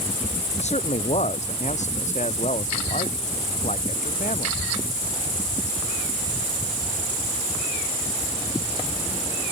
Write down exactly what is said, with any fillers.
He certainly was the handsomest as well as the largest, like Mister Family.